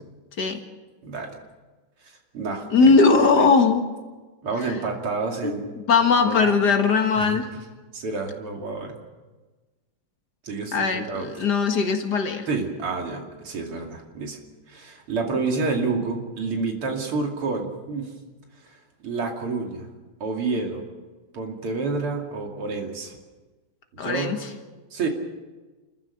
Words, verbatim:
Sí. Dale. No, mentira. No. Vamos empatados en, Vamos a en- perder re mal. Será, vamos a ver. Sigues A tú, ver, ah, no, sigues tú para leer. sí, ah, ya, sí, es verdad. Dice, la provincia de Lugo limita al sur con mm, La Coruña, Oviedo, Pontevedra o Orense. Yo, Orense. sí,